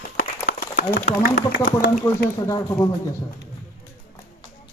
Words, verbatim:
আৰু প্ৰমাণপত্ৰ প্ৰদান কৰিছে শ্ৰদ্ধাৰ শোভন শইকীয়া ছাৰ।